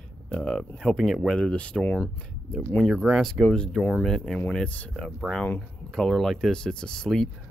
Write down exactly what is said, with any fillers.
uh, helping it weather the storm. When your grass goes dormant and when it's a brown color like this, it's asleep.